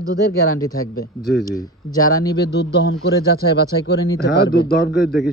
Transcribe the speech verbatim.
দুধের গ্যারান্টি থাকবে। জি জি, যারা নিবে দুধ দহন করে যাচাই বাছাই করে নিতে পারবে। হ্যাঁ, দুধ দহন করে দেখে